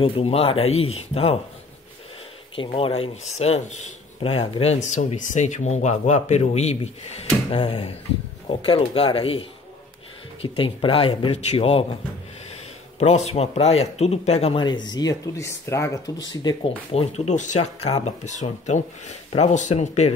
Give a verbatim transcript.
do mar aí e tal. Quem mora aí em Santos, Praia Grande, São Vicente, Mongaguá, Peruíbe, é, qualquer lugar aí que tem praia, Bertioga, próximo à praia, tudo pega maresia, tudo estraga, tudo se decompõe, tudo se acaba, pessoal. Então, para você não perder